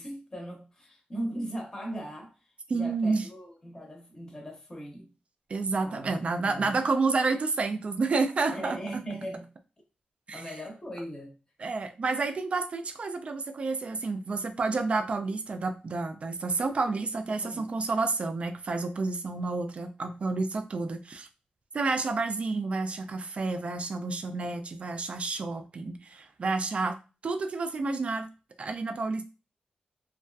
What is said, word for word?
Pra não, não precisar pagar. Já Sim, pego entrada, entrada free. exatamente. Nada, nada como o zero oitocentos, né? É a melhor coisa. É, mas aí tem bastante coisa para você conhecer, assim, você pode andar a Paulista, da, da, da Estação Paulista até a Estação Hum. Consolação, né, que faz oposição uma à outra, a Paulista toda. Você vai achar barzinho, vai achar café, vai achar lanchonete, vai achar shopping, vai achar tudo que você imaginar ali na Paulista